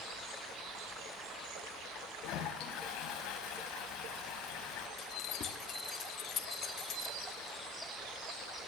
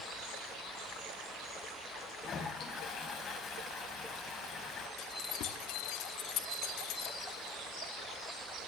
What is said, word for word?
(no speech)